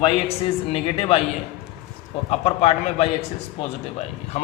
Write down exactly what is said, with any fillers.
Y axis negative आई है और upper part में वाई एक्सिस पॉजिटिव आएगी। हम